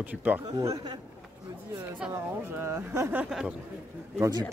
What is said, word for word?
Quand tu parcours... Je me dis, euh, ça m'arrange. Euh... Quand tu